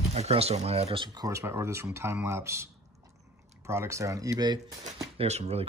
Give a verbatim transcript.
I crossed out my address, of course, but I ordered this from Time Lapse Products there on eBay. There's some really